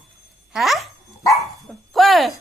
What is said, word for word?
হ্যাঁ কই